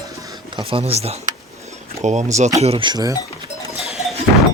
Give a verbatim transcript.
Kafanızda. Kovamızı atıyorum şuraya.